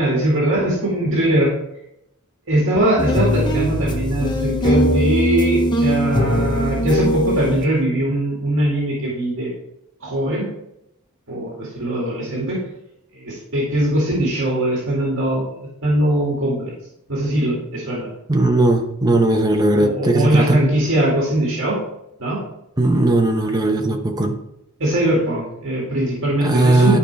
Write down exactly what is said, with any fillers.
a decir verdad, es como un thriller. Estaba, estaba platicando también acerca de. Ya, ya hace poco también reviví un, un anime que vi de joven, por decirlo de adolescente, este, que es Ghost in the Shell, estando, estando complex. No sé si lo- te suena. No, no, no me suena la verdad. ¿De qué O, se o la trata? franquicia Ghost in the Shell, ¿no? No, no, no, la verdad no, poco. Es cyberpunk, eh, principalmente. Es un Ah,